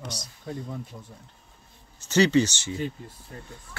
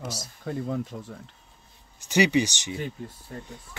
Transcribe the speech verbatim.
twenty-one thousand. Three piece she. Three piece.